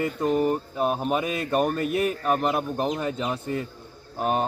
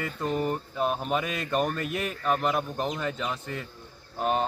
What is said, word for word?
तो आ, हमारे गांव में ये हमारा वो गांव है जहाँ से आ,